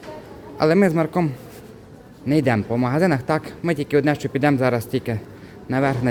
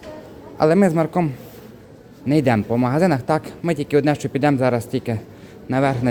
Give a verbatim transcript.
Але ми з Марком не йдемо по магазинах, так, ми тільки одне, що підемо зараз тільки наверх